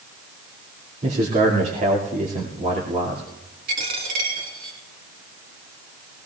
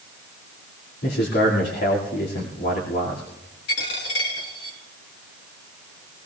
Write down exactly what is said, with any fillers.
Missus Gardner's health isn't what it was.